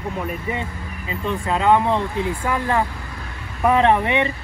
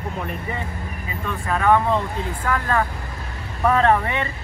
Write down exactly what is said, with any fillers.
como les dé. Entonces ahora vamos a utilizarla para ver